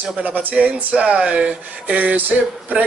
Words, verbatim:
per la pazienza e, e se